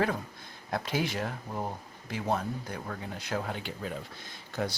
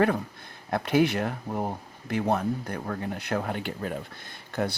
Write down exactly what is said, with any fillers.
rid of them. Aiptasia will be one that we're going to show how to get rid of, because